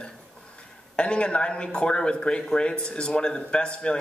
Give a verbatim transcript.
Ending a nine-week quarter with great grades is one of the best feelings